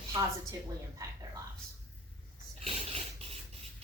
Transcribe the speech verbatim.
positively impact their lives. So.